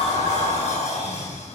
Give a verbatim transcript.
(no speech)